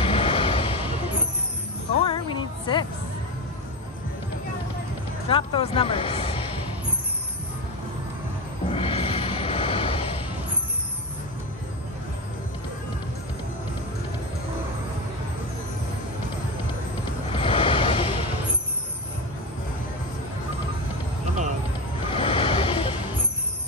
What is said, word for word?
Four, we need six. Drop those numbers.